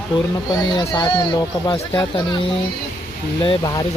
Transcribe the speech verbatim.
पूर्णपणे या साईडने लोक बसतात आणि लय भारी